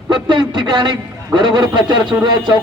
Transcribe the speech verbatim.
प्रत्येक ठिकाणी घरोघर प्रचार सुरू आहे.